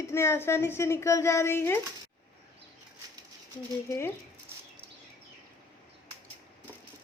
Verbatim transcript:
कितने आसानी से निकल जा रही है। देखिए